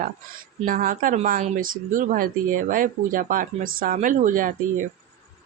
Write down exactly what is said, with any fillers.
नहाकर मांग में सिंदूर भरती है। वह पूजा पाठ में शामिल हो जाती है।